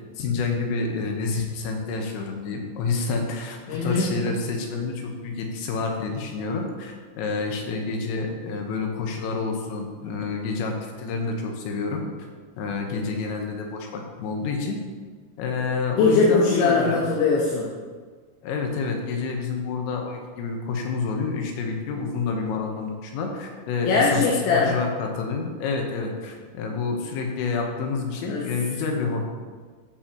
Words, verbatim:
Sincan gibi e, nezih bir semtte yaşıyorum diyeyim. O yüzden Hı bu tarz hı. şeyleri seçmemde çok büyük etkisi var diye düşünüyorum. E, işte gece e, böyle koşular olsun, e, gece aktivitelerini de çok seviyorum. E, gece genelde de boş vaktim olduğu için. E, o Gece yüzden koşularına katılıyorsun. evet evet gece bizim burada on iki gibi bir koşumuz oluyor. Üçte bitiyor. Uzun da bir maraton koşular. Ve lisanslı Gerçekten. sporcular katılıyor. Evet evet. E, bu sürekli yaptığımız bir şey. E, güzel bir hobi.